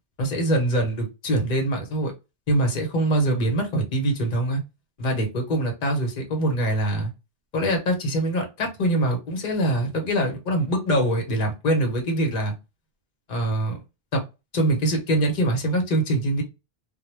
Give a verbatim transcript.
nó sẽ dần dần được chuyển lên mạng xã hội, nhưng mà sẽ không bao giờ biến mất khỏi ti vi truyền thống á. Và để cuối cùng là tao rồi sẽ có một ngày là có lẽ là tao chỉ xem những đoạn cắt thôi, nhưng mà cũng sẽ là tao nghĩ là cũng là một bước đầu ấy để làm quen được với cái việc là ờ, tập cho mình cái sự kiên nhẫn khi mà xem các chương trình trên ti vi.